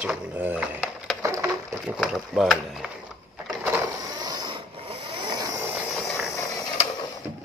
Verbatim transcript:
จุ่มเลยไปกินกลับบ้านเลย